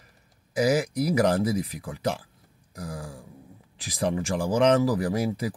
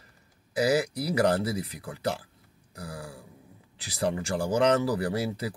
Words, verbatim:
è in grande difficoltà. Eh, ci stanno già lavorando ovviamente,